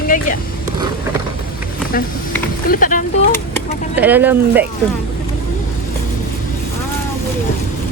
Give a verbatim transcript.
Gagak. Nah, kita letak dalam tu. Letak dalam beg tu.